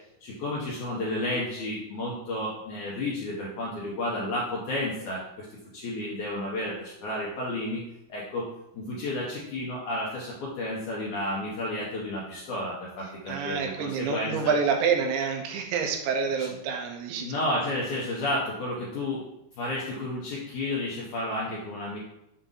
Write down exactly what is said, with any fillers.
Siccome ci sono delle leggi molto, ehm, rigide per quanto riguarda la potenza che questi fucili devono avere per sparare i pallini, ecco, un fucile da cecchino ha la stessa potenza di una mitraglietta o di una pistola, per farti Ah, capire e di quindi no non vale conseguenza. la pena neanche sparare da lontano, dici tu. No, cioè nel senso esatto, quello che tu faresti con un cecchino riesci a farlo anche con una mi